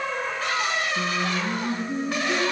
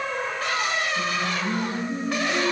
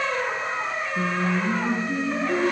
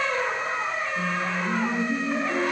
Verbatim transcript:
(no speech)